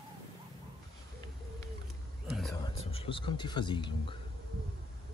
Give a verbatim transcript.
So, zum Schluss kommt die Versiegelung.